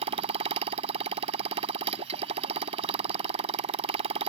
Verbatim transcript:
(no speech)